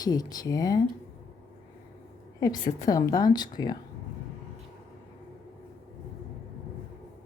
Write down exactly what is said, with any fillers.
iki iki. Hepsi tığımdan çıkıyor.